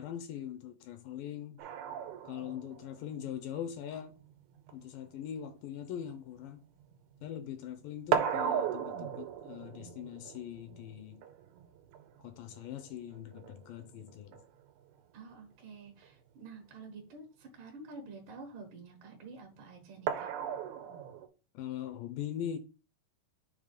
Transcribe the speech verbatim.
jarang sih untuk traveling. Kalau untuk traveling jauh-jauh saya untuk saat ini waktunya tuh yang kurang. Saya lebih traveling tuh ke tempat-tempat uh, destinasi di kota saya sih yang dekat-dekat gitu. Oh, oke. Okay. Nah, kalau gitu sekarang kalau boleh tahu hobinya Kak Dwi apa aja nih, Kak? Kalau hobi nih